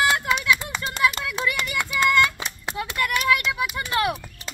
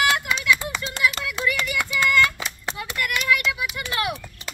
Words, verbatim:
কবিতা খুব সুন্দর করে ঘুরিয়ে দিয়েছে। কবিতার এই হাইটা পছন্দ।